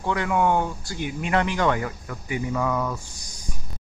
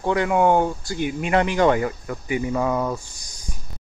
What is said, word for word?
これの次、南側寄ってみます。